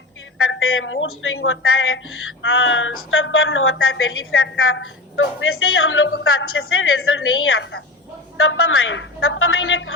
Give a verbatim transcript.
Feel करते हैं, mood swing होता है, स्टबर्न होता है बेली फैट का, तो वैसे ही हम लोगों का अच्छे से रिजल्ट नहीं आता। डोपामाइन डोपामाइन एक